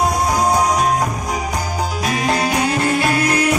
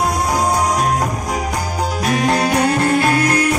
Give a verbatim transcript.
(no speech)